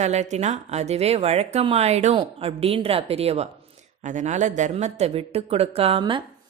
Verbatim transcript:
தளர்த்தினா அதுவே வழக்கமாயிடும் அப்படின்றா பெரியவா. அதனால் தர்மத்தை விட்டு கொடுக்காம